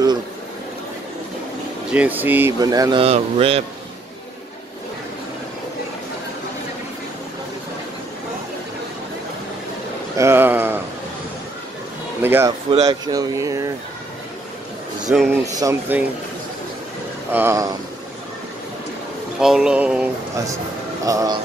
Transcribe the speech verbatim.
G N C banana wrap. Uh, they got Foot Action over here. Zoom something. Um, Polo. Uh,